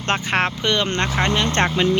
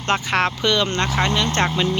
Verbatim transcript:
ราคาเพิ่มนะคะเนื่องจากมันมี